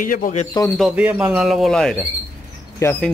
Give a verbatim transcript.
Porque estos en dos días más la boladera, que hacen